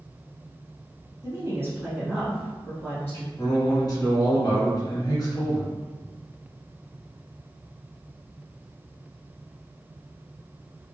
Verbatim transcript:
Bruno wanted to know all about it, and Hanks told him.